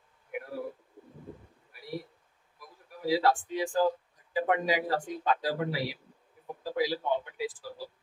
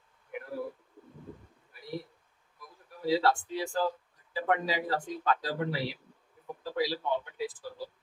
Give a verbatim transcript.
येणार आहोत. आणि बघू शकता म्हणजे जास्ती असं घट्ट पण नाही आणि जास्ती पातळ पण नाहीये. मी फक्त पहिले पाव पण टेस्ट करतो.